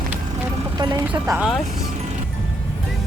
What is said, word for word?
Meron pa pala yung sa taas.